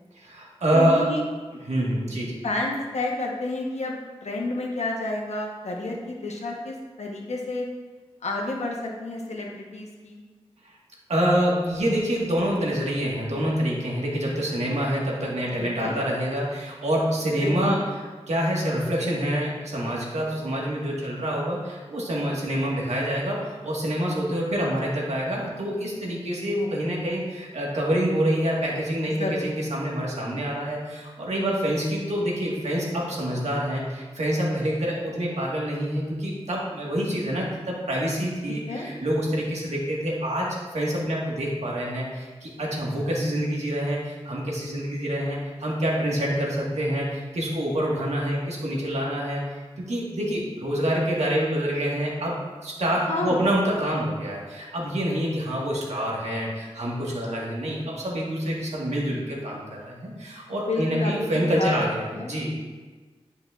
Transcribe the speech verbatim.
अ, क्योंकि हुँ, हुँ। जी, जी। फैन्स तय करते हैं कि अब ट्रेंड में क्या जाएगा, करियर की दिशा किस तरीके से आगे बढ़ सकती हैं सेलिब्रिटीज़ की? अ, ये देखिए दोनों नज़रिए हैं, दोनों तरीके हैं। देखिए जब तक सिनेमा है तब तक नया ठीक टैलेंट है, आता रहेगा और सिनेमा बिल्कुल। क्या है, स रिफ्लेक्शन है समाज का, तो समाज में जो चल रहा होगा वो समा सिनेमा में दिखाया जाएगा और सिनेमा से होते हुए फिर हमारे तक आएगा। तो इस तरीके से वो कहीं न कहीं अ, कवरिंग हो रही है, पैकेजिंग नई ज़रूर। पैकेजिंग के सामने हमारे सामने आ रहा है। और रही बात फैन्स की, तो देखिए फैन्स अब समझदार हैं, फैन्स अब पहले की तरह उतने पागल नहीं हैं क्योंकि तब वही चीज़ है ना कि तब प्राइवेसी ठीक थी, है। लोग उस तरीके से देखते थे। आज फैन्स अपने आप को देख पा रहे हैं कि अच्छा वो कैसी ज़िंदगी जी रहे हैं, हम कैसी ज़िंदगी जी रहे हैं, हम क्या ट्रेंड सेट कर सकते हैं, किसको ऊपर उठाना है, किसको नीचे लाना है। क्योंकि देखिए रोज़गार के दायरे भी बदल गए हैं, अब स्टार वो हाँ, अपना उनका काम हो गया है। अब ये नहीं है कि हाँ, वो स्टार हैं, हम कुछ अलग हैं, नहीं, अब सब एक-दूसरे के साथ मिल-जुल के काम कर रहे हैं और कहीं न बिल्कुल कहीं आपने फैन सही कल्चर बात आ गया है। बताई है। जी।